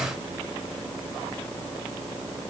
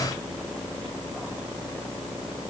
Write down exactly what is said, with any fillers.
(no speech)